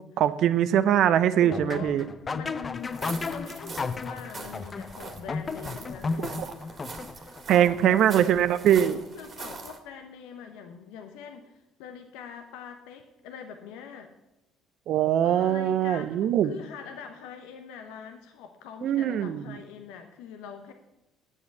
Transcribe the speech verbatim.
ของกินมีเสื้อผ้าอะไรให้ซื้ออยู่ใช่ไหมพี่แพงแพงมากเลยใช่ไหมครับพี่คือพวกแบรนด์เนมอะอย่างอย่างเช่นนาฬิกาปาเต็กอะไรแบบเนี้ยโอ้นาฬิกาที่คือหาระดับไฮเอ็นน่ะร้านช็อปเขามีแต่ระดับไฮเอ็นน่ะคือเราแค่